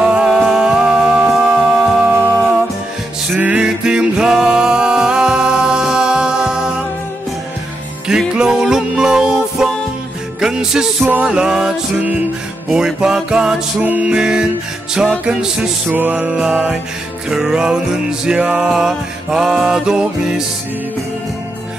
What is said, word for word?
sự tìm ra kịch lâu lum lâu phong cần sự xóa là chun bồi ba ca chung in cha cần sự xóa lại khờ rau nun gia a do mi si